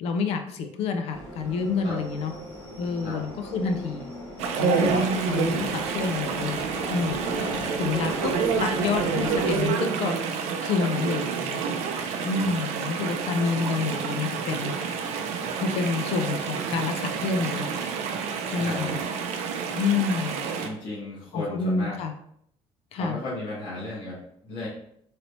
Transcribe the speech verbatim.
เราไม่อยากเสียเพื่อนน่ะค่ะ การยืมเงิน อะไรงี้เนาะ เออ เราก็คืนทันที โอ้ อืม ตัดช่วง อืม ถึงเวลาปุ๊บ ตัดยอดเลย สเตตเมนต์ขึ้นก่อน คืนเลย อืม มันก็เลยการเงินเราเนี่ยมันแบบว่า มันเป็นส่วนของการรักษาเพื่อนอะค่ะ อืครัม บ อืม จริง ๆ คนส่วนมาก ค่ะ คเข่าไม่ค่ะ อยมีปัญหาเรื่องแบบ เรื่อง